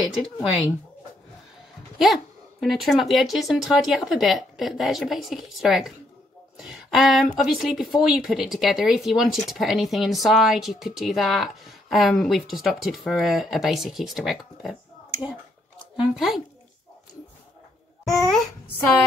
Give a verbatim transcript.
Didn't we? Yeah, I'm going to trim up the edges and tidy it up a bit. But there's your basic Easter egg. Um, obviously, before you put it together, if you wanted to put anything inside, you could do that. Um, we've just opted for a, a basic Easter egg. But yeah, okay. So.